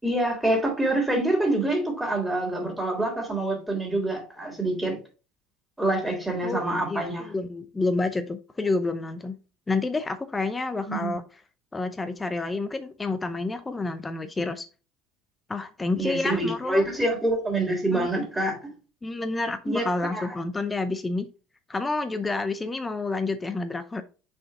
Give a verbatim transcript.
Iya, kayak Tokyo Revenger kan juga itu Kak agak-agak bertolak belakang sama webtoonnya juga sedikit live actionnya Oh sama iya, apanya. belum belum baca tuh. Aku juga belum nonton. Nanti deh aku kayaknya bakal hmm. uh, cari-cari lagi. Mungkin yang utama ini aku menonton Weak Heroes. Ah, thank you iya, ya, Nurul. Itu sih aku rekomendasi hmm. banget Kak. Hmm, bener, aku ya, bakal Kak. langsung nonton deh abis ini. Kamu juga abis ini mau lanjut ya ngedrakor?